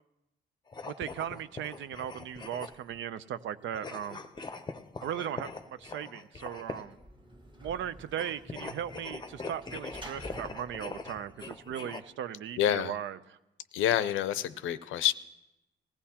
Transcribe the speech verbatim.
with the economy changing and all the new laws coming in and stuff like that, um, I really don't have much savings. So um, I'm wondering today, can you help me to stop feeling stressed about money all the time? Because it's really starting to eat me Yeah. alive. Yeah, you know, that's a great question.